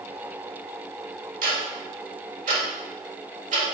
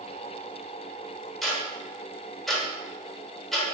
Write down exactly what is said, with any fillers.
(no speech)